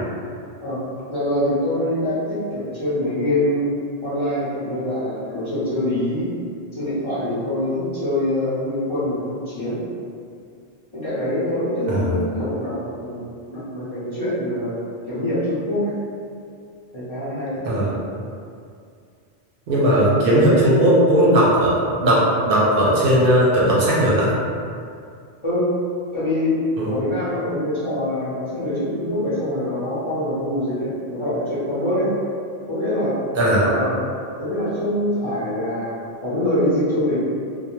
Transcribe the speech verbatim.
The Victorian dynasty captured Maine, what like như là有色车厘、这礼拜tôi thích chơi ờ, Liên Quân và tốc chiến. Bên cạnh đấy tôi cũng thích kiểu đọc đọc mấy cái chuyện ờ, kiếm hiệp Trung Quốc ấy, thấy khá là hay. Ờ, nhưng mà kiếm hiệp Trung Quốc cũng đọc ở đọc đọc ở trên ờ, kiểu đọc sách được hả? Ừ, tại vì Ừ. ở Việt Nam nó có một cái trò là nó xem mấy chuyện Trung Quốc này xong rồi nó on và mù dịch ấy, nó gọi là chuyện con word ấy. Có nghĩa là À, ờ, có nghĩa là không phải là có người đi dịch cho mình